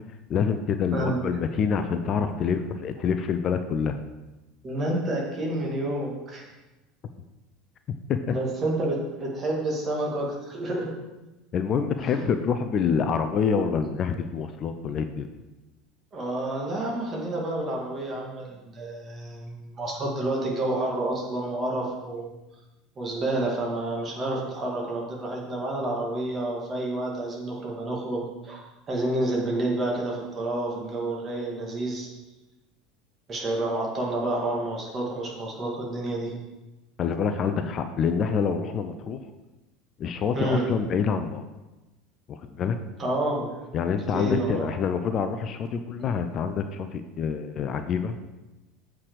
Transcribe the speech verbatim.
لازم كده العلبة فاهم. المتينة عشان تعرف تلف تلف البلد كلها. ما انت اكيد من يوم. بس انت بت- بتحب السمك اكتر. المهم تحب تروح بالعربية ولا نحجز مواصلات ولا ايه الدنيا؟ آه لا يا عم، خلينا بقى بالعربية يا عم. ال- المواصلات دلوقتي الجو حر أصلا وقرف و- وزبالة، فما مش هنعرف نتحرك لو واخدين راحتنا معانا العربية. في أي وقت عايزين نخرج هنخرج، عايزين ننزل بالليل بقى كده في الطراوة في الجو الرايق اللذيذ، مش هيبقى معطلنا بقى حوار مواصلات ومش مواصلات والدنيا دي. خلي بالك عندك حق، لأن احنا لو رحنا مطروح الشواطئ امم أصلا بعيدة عن بعض، واخد بالك؟ اه يعني انت كتير عندك اه. احنا المفروض هنروح الشواطئ كلها. انت عندك شاطئ آه، عجيبة،